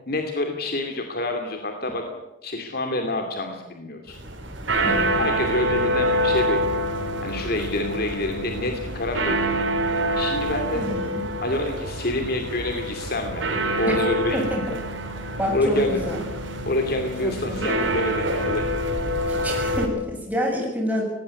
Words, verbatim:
Net böyle bir şeyimiz yok, kararımız yok. Hatta bak, şey, şu an bile ne yapacağımızı bilmiyoruz. Herkes böyle birbirinden bir şey bekliyor. Hani şuraya gidelim, buraya gidelim diye net bir karar bekliyor. Şimdi ben de acaba ki Selimiye köyüne mi gitsem ben? Orada böyle bir... Orada kendim, orada kendim bir ıslatsam böyle bir... Gel ilk günden